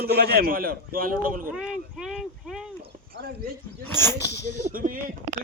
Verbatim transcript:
मजा आहे मग. तू आल्यावर डबल करू. तुम्ही